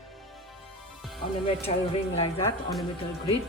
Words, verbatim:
on the metal ring like that, on the metal grid.